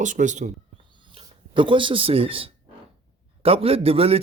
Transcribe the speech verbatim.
First question. The question says, calculate the relative